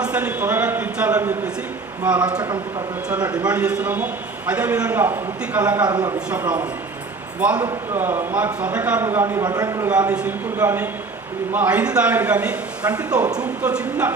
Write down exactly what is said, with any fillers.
సమస్యని త్వరగా తీర్చాలని చెప్పేసి మా రాష్ట్ర కమిటీ పక్షాన డిమాండ్ చేస్తున్నాము. అదేవిధంగా వృత్తి కళాకారుల విశ్వబ్రాహ్మణులు వాళ్ళు మా సహకారులు కానీ వడ్రంకులు కానీ శిల్పులు కానీ మా ఐదు దాయలు కానీ కంటితో చూపుతో చిన్న